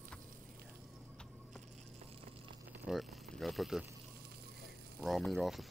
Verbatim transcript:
Alright, you gotta put the raw meat off the